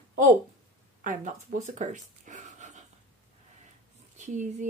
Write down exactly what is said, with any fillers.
Oh, I'm not supposed to curse. Cheesy.